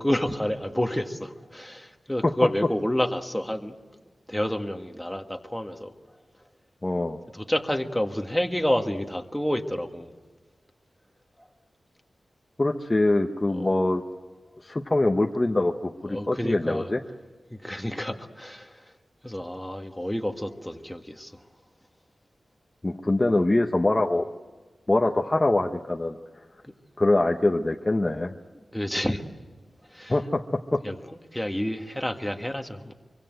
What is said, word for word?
그걸로 가래? 아, 모르겠어. 그래서 그걸 메고 올라갔어. 한 대여섯 명이 나라 나 포함해서. 어, 도착하니까 무슨 헬기가 와서 이미 다 끄고 있더라고. 그렇지. 그 어, 뭐 수통에 물 뿌린다고 그 불이 어, 꺼지겠냐, 그니까, 그지? 그니까. 그래서 아, 이거 어이가 없었던 기억이 있어. 음, 군대는 위에서 뭐라고 뭐라도 하라고 하니까는 그런 아이디어를 냈겠네. 그지? 그냥 그냥 일 해라, 그냥 해라죠.